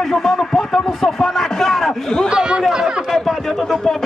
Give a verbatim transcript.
Mano, bota no sofá na cara. O bagulho é outro, cai pra dentro do pobre.